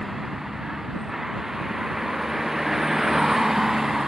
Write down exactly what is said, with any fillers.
(no speech)